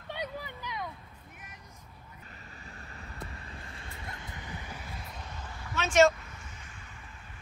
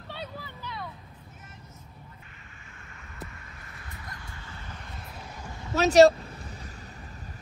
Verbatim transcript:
One, two.